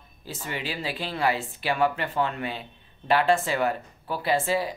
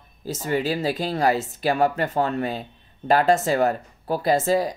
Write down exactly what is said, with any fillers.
इस वीडियो में देखेंगे गाइस कि हम अपने फ़ोन में डाटा सेवर को कैसे